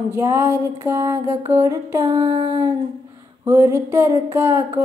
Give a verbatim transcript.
யாருக்காக கொடுத்தான் ஒருத்தருக்கா